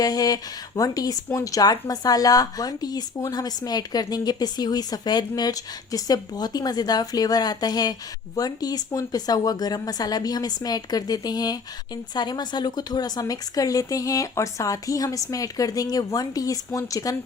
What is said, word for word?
है। One teaspoon chaat masala, one teaspoon हम इसमें ऐड कर देंगे पिसी हुई सफ़ेद मिर्च, जिससे बहुत ही मज़ेदार फ्लेवर आता है। वन टीस्पून पिसा हुआ गरम मसाला भी हम इसमें ऐड कर देते हैं। इन सारे मसालों को थोड़ा सा मिक्स कर लेते हैं और साथ ही हम इसमें ऐड कर देंगे वन टीस्पून चिकन